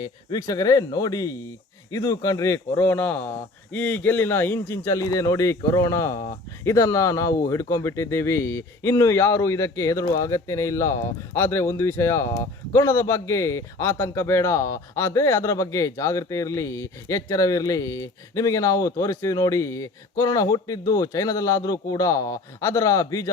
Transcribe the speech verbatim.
ವೀಕ್ಷಕರೇ ನೋಡಿ, ಇದು ಕಣ್ರಿ ಕೊರೋನಾ. ಈ ಗೆಲ್ಲಿನ ಇಂಚಿಂಚಲ್ಲಿದೆ ನೋಡಿ ಕೊರೋನಾ. ಇದನ್ನು ನಾವು ಹಿಡ್ಕೊಂಡ್ಬಿಟ್ಟಿದ್ದೀವಿ. ಇನ್ನು ಯಾರು ಇದಕ್ಕೆ ಹೆದರುವ ಅಗತ್ಯನೇ ಇಲ್ಲ. ಆದರೆ ಒಂದು ವಿಷಯ, ಕೊರೋನಾದ ಬಗ್ಗೆ ಆತಂಕ ಬೇಡ, ಆದರೆ ಅದರ ಬಗ್ಗೆ ಜಾಗೃತಿ ಇರಲಿ, ಎಚ್ಚರವಿರಲಿ. ನಿಮಗೆ ನಾವು ತೋರಿಸ್ತೀವಿ ನೋಡಿ, ಕೊರೋನಾ ಹುಟ್ಟಿದ್ದು ಚೈನಾದಲ್ಲಾದರೂ ಕೂಡ ಅದರ ಬೀಜ